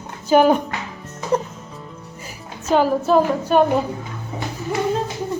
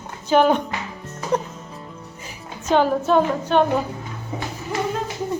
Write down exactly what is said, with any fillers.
চলো চলো চলো চলো